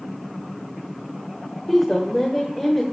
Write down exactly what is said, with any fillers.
He's the living image